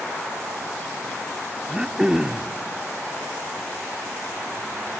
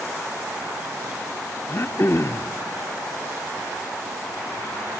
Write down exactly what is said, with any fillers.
(no speech)